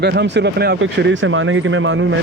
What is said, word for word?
अगर हम सिर्फ अपने आप को एक शरीर से मानेंगे कि मैं मानूँ मैं